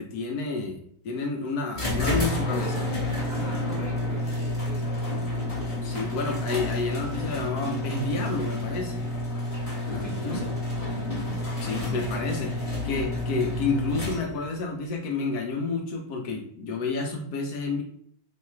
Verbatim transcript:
tiene, tienen una, una en su cabeza. Sí, bueno, ahí, ahí en la noticia llamaban el diablo, me parece. Sí, me parece. Que, que, que incluso me acuerdo de esa noticia que me engañó mucho porque yo veía esos peces en mi